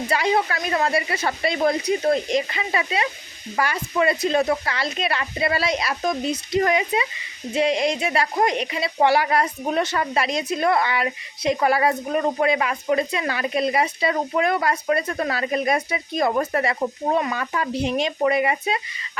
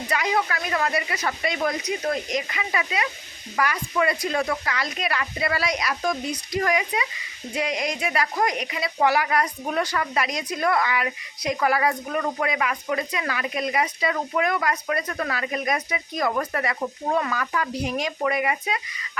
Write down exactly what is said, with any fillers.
যাই হোক, আমি তোমাদেরকে সবটাই বলছি। তো এখানটাতে বাস পড়েছিল, তো কালকে রাত্রেবেলায় এত বৃষ্টি হয়েছে যে এই যে দেখো এখানে কলা গাছগুলো সব দাঁড়িয়েছিল, আর সেই কলা গাছগুলোর উপরে বাস পড়েছে, নারকেল গাছটার উপরেও বাস পড়েছে। তো নারকেল গাছটার কি অবস্থা দেখো, পুরো মাথা ভেঙে পড়ে গেছে।